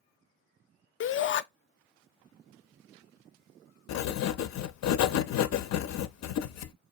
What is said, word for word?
(no speech)